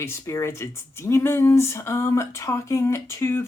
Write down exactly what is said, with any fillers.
spirits, it's demons um, talking to